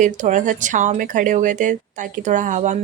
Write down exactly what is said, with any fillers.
फिर थोड़ा सा छाँव में खड़े हो गए थे ताकि थोड़ा हवा में